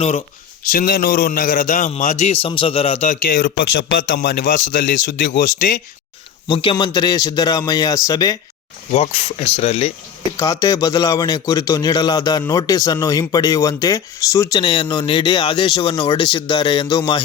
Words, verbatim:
ನೂರು ಸಿಂಧನೂರು ನಗರದ ಮಾಜಿ ಸಂಸದರಾದ ಕೆ ವಿರೂಪಾಕ್ಷಪ್ಪ ತಮ್ಮ ನಿವಾಸದಲ್ಲಿ ಸುದ್ದಿಗೋಷ್ಠಿ. ಮುಖ್ಯಮಂತ್ರಿ ಸಿದ್ದರಾಮಯ್ಯ ಸಭೆ. ವಕ್ಫ್ ಹೆಸರಲ್ಲಿ ಖಾತೆ ಬದಲಾವಣೆ ಕುರಿತು ನೀಡಲಾದ ನೋಟಿಸ್ ಅನ್ನು ಹಿಂಪಡೆಯುವಂತೆ ಸೂಚನೆಯನ್ನು ನೀಡಿ ಆದೇಶವನ್ನು ಹೊರಡಿಸಿದ್ದಾರೆ ಎಂದು ಮಾಹಿತಿ